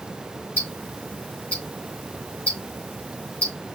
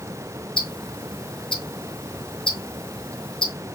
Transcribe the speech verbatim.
(no speech)